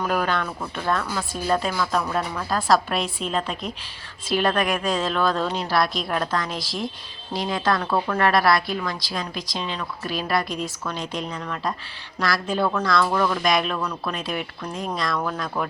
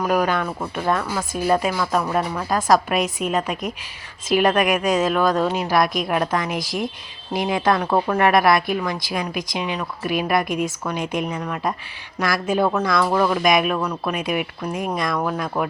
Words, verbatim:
తమ్ముడురా అనుకుంటురా. మా శ్రీలత మా తమ్ముడు అనమాట. సర్ప్రైజ్ శ్రీలతకి శ్రీలతకి అయితే తెలియదు నేను రాఖీ కడతా అనేసి. నేనైతే అనుకోకుండా రాఖీలు మంచిగా అనిపించింది. నేను ఒక గ్రీన్ రాఖీ తీసుకొని అయితే వెళ్ళిన అనమాట. నాకు తెలియకుండా ఆమె కూడా ఒకటి బ్యాగ్లో కొనుక్కొని అయితే పెట్టుకుంది. ఇంకా నాకు